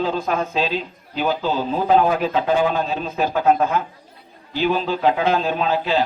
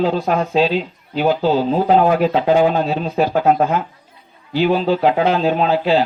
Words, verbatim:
ಎಲ್ಲರೂ ಸಹ ಸೇರಿ ಇವತ್ತು ನೂತನವಾಗಿ ಕಟ್ಟಡವನ್ನು ನಿರ್ಮಿಸಿರ್ತಕ್ಕಂತಹ ಈ ಒಂದು ಕಟ್ಟಡ ನಿರ್ಮಾಣಕ್ಕೆ